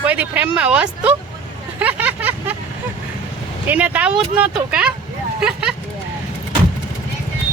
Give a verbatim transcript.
કોઈ દી ફ્રેમમાં વસ્તુ એને તો આવું જ નહોતું કા